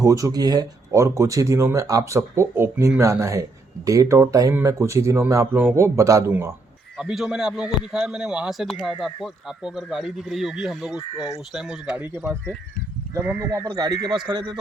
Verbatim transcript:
हो चुकी है और कुछ ही दिनों में आप सबको ओपनिंग में आना है। डेट और टाइम मैं कुछ ही दिनों में आप लोगों को बता दूंगा। अभी जो मैंने आप लोगों को दिखाया मैंने वहाँ से दिखाया था आपको। आपको अगर गाड़ी दिख रही होगी, हम लोग उस उस टाइम उस गाड़ी के पास थे। जब हम लोग वहाँ पर गाड़ी के पास खड़े थे तो